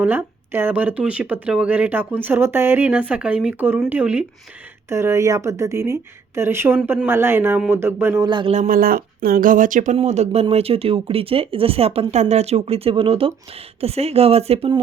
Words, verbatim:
मला त्यावर तुळशीपत्र वगैरे टाकून सर्व तयारी ना सकाळी मी करून ठेवली. तर या पद्धतीने तर शोन पण मला आहे ना मोदक बनवू लागला. मला गव्हाचे पण मोदक बनवायचे होते, उकडीचे, जसे आपण तांदळाचे उकडीचे बनवतो तसे गव्हाचे पण